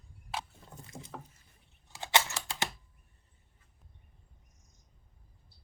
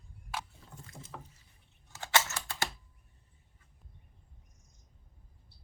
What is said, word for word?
(no speech)